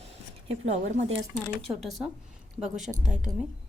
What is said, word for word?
हे फ्लॉवरमध्ये असणार आहे छोटंसं, बघू शकताय तुम्ही.